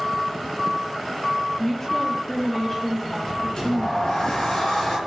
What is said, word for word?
Mutual recrimination slash forgiveness.